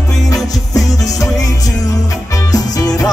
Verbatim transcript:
hoping that you feel this way too.